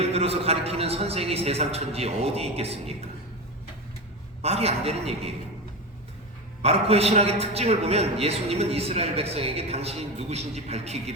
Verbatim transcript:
들어서 가르치는 선생이 세상 천지 어디 있겠습니까? 말이 안 되는 얘기예요. 마르코의 신학의 특징을 보면 예수님은 이스라엘 백성에게 당신이 누구신지 밝히기를